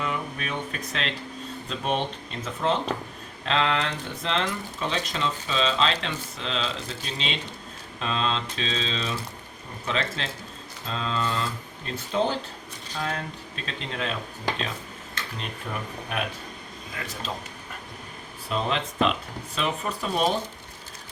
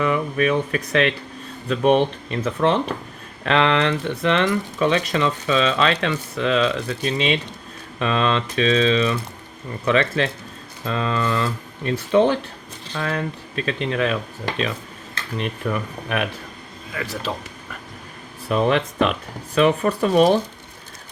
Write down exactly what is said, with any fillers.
uh, will fixate the bolt in the front, and then collection of uh, items uh, that you need uh, to correctly uh, install it, and Picatinny rail that you need to add at the top. So let's start. So first of all,